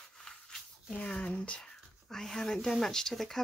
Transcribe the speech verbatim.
And I haven't done much to the cover.